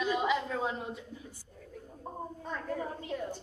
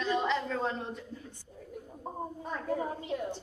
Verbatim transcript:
So everyone will just oh my god, cute.